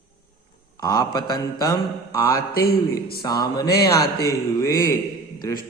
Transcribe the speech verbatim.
आपतंतम आते हुए, सामने आते हुए, दृष्टि